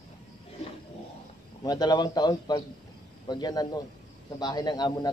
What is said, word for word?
Mga dalawang taon pag, pag yan ano, sa bahay ng amo na